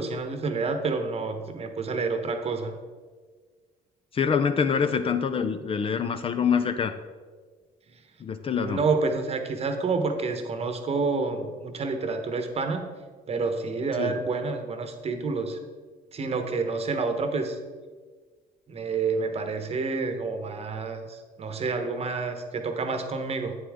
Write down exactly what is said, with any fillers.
Cien años de soledad, pero no, me puse a leer otra cosa. Sí, realmente no eres de tanto de, de leer más, algo más de acá, de este lado. No, pues o sea, quizás como porque desconozco mucha literatura hispana, pero sí debe haber Sí. buenas, buenos títulos. Sino que no sé, la otra pues me, me parece como más, no sé, algo más que toca más conmigo.